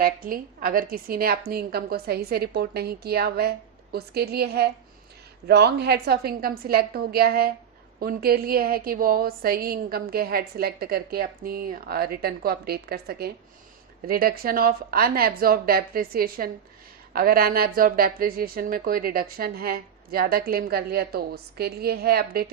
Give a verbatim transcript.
Directly अगर किसी ने अपनी इनकम को सही से रिपोर्ट नहीं किया वह उसके लिए है। Wrong heads of income select हो गया है उनके लिए है कि वो सही इनकम के हेड सिलेक्ट करके अपनी रिटर्न को अपडेट कर सकें। रिडक्शन ऑफ अनएब्जॉर्ब डेप्रिसिएशन, अगर अनएब्जॉर्ब डेप्रिसिएशन में कोई रिडक्शन है, ज़्यादा क्लेम कर लिया तो उसके लिए है अपडेट